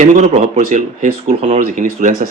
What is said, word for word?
কেনেকুৱা প্ৰভাৱ পৰিছিল সেই স্কুলখনৰ যিখিনি ষ্টুডেণ্টছ